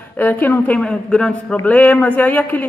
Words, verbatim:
é, que não tem grandes problemas, e aí aquele